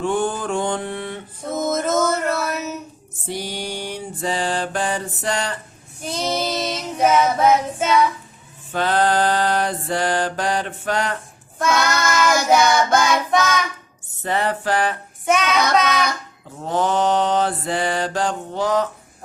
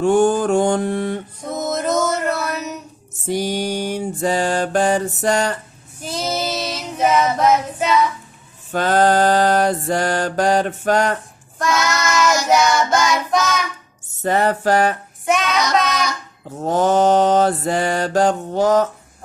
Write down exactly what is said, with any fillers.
Sururun Sururun Sin zabar sa Sin zabar sa Fa zabar fa Fa zabar fa Safa Safa Ra zabar ra